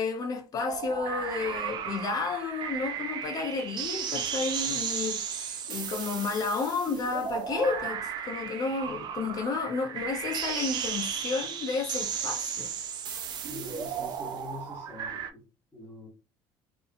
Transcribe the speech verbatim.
Es un espacio de cuidado, no como para agredir, ¿cachai? Y, y como mala onda, ¿para qué? Como que, no, como que no, no, no es esa la intención de ese espacio.